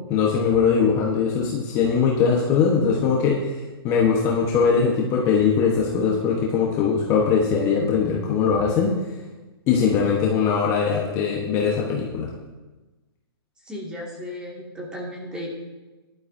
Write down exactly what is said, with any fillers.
no soy muy bueno dibujando y eso sí, sí animo y todas esas cosas, entonces como que me gusta mucho ver ese tipo de películas, esas cosas, porque como que busco apreciar y aprender cómo lo hacen y simplemente es una obra de arte ver esa película. Sí, ya sé, totalmente.